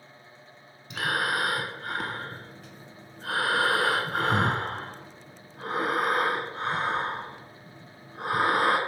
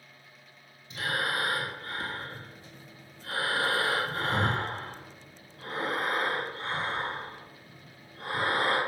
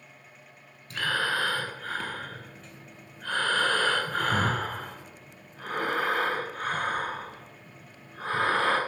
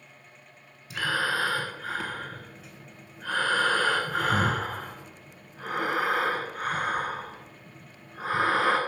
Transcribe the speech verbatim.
(no speech)